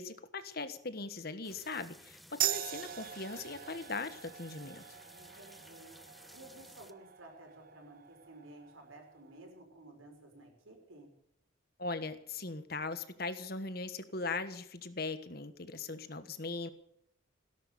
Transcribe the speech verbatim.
e compartilhar experiências ali, sabe? Fortalecendo a confiança e a qualidade do atendimento. Existe alguma estratégia para manter esse ambiente aberto mesmo com mudanças na equipe? Olha, sim, tá? Hospitais usam reuniões circulares de feedback, né? Integração de novos membros